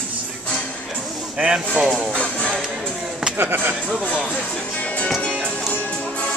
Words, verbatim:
And fold. Move along.